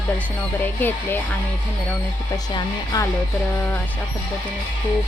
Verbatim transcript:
दर्शन वगैरे घेतले आणि इथे मिरवणुकीपाशी आम्ही आलो. तर अशा पद्धतीने खूप